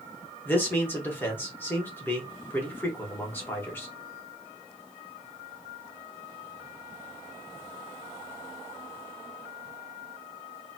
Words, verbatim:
This means of defense seems to be pretty frequent among spiders.